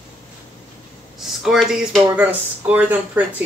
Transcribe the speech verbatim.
score these, but we're going to score them pretty.